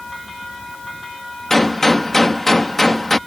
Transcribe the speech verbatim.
(no speech)